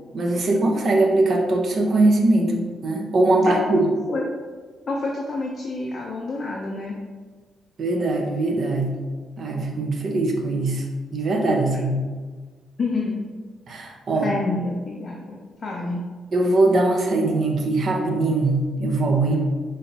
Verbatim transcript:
Mas você consegue aplicar todo o seu conhecimento, né? Ou uma É, parte não dele. foi, não foi totalmente abandonado, né? Verdade, verdade. Ah, eu fico muito feliz com isso. De verdade, assim. Ó, É, amiga, obrigada. Fale. eu vou dar uma saidinha aqui rapidinho. Eu volto, hein?